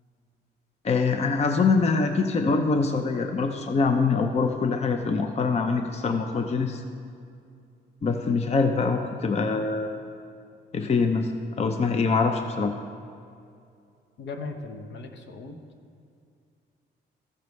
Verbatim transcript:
آآ أنا أظن إنها أكيد في الإمارات والّا السعودية، الإمارات والسعودية عمالين يأفوروا في كل حاجة، في مؤخرًا عمالين يكسروا موضوع الجينيس، بس مش عارف بقى ممكن تبقى فين مثلًا أو اسمها إيه، ما أعرفش بصراحة. جامعة الملك سعود.